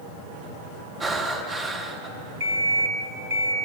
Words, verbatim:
(no speech)